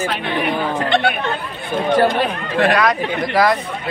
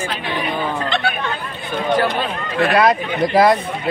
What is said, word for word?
Dekat, dekat.